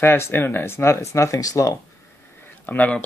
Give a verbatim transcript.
fast internet. It's not. It's nothing slow. I'm not gonna